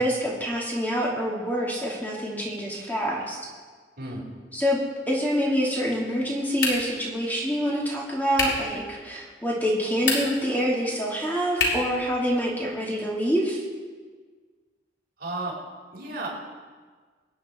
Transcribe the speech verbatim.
risk of passing out or worse if nothing changes fast. So, is there maybe a certain emergency or situation you want to talk about? Like what they can do with the air they still have, or how they might get ready to leave?